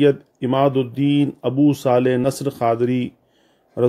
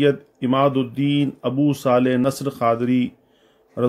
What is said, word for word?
इमादुद्दीन अबू साले नस्र क़ादरी